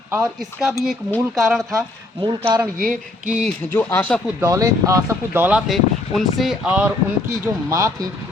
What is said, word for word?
और इसका भी एक मूल कारण था। मूल कारण ये कि जो आसफ़ुद्दौला आसफ़ुद्दौला थे उनसे और उनकी जो माँ थी